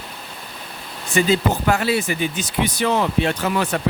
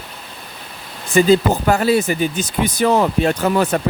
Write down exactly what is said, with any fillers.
c'est des pourparlers, c'est des discussions. Puis autrement, ça peut